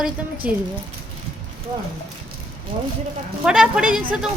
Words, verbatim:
তুমি ଚିରିବ ଫଟାଫଟି ଜିନିଷ ତ